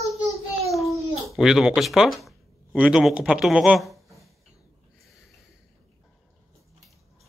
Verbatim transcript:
우유. 우유도 먹고 싶어? 우유도 먹고 밥도 먹어?